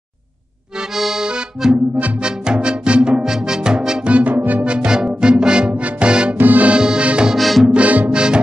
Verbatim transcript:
(no speech)